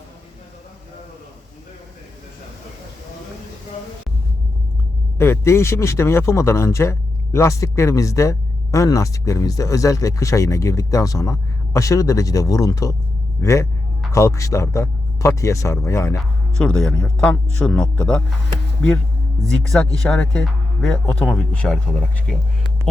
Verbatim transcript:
Evet, değişim işlemi yapılmadan önce lastiklerimizde, ön lastiklerimizde özellikle kış ayına girdikten sonra aşırı derecede vuruntu ve kalkışlarda patiye sarma, yani şurada yanıyor. Tam şu noktada bir zikzak işareti ve otomobil işareti olarak çıkıyor.